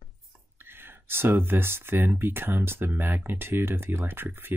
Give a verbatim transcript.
So this then becomes the magnitude of the electric field.